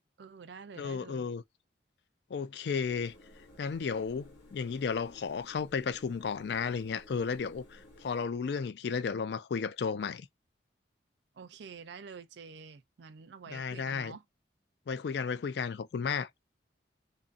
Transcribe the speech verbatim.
เออ ได้เลเออ ย ๆ ๆ โอเค งั้นเดี๋ยว อย่างงี้เดี๋ยวเราขอเข้าไปประชุมก่อนนะ อะไรเงี้ย เออ แล้วเดี๋ยวพอเรารู้เรื่องอีกที แล้วเดี๋ยวเรามาคุยกับโจใหม่ โอเค ได้เลยเจ งั้นเอาไว้คุยไดกั้ นเนาะ ๆ ไว้คุยกัน ๆ ขอบคุณมาก